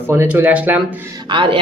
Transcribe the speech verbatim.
ফোনে চলে আসলাম। আর